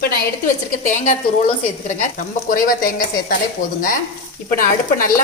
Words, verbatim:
இப்போ நான் எடுத்து வச்சிருக்க தேங்காய் துருவலும் சேர்த்துக்கிறேங்க. ரொம்ப குறைவாக தேங்காய் சேர்த்தாலே போதுங்க. இப்போ நான் அடுப்பை நல்லா